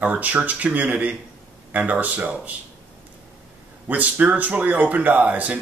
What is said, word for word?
our church community, and ourselves. With spiritually opened eyes and